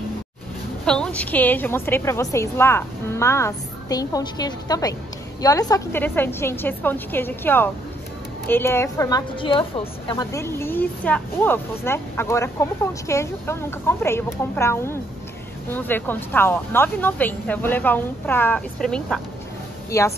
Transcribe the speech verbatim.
Pão de queijo, eu mostrei pra vocês lá, mas tem pão de queijo aqui também. E olha só que interessante, gente, esse pão de queijo aqui, ó, ele é formato de waffles, é uma delícia o waffles, né? Agora, como pão de queijo, eu nunca comprei, eu vou comprar um, vamos ver quanto tá, ó, nove reais e noventa centavos, eu vou levar um pra experimentar. E as